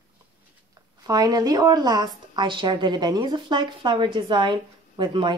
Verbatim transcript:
Finally or last, I share the Lebanese flag flower design with my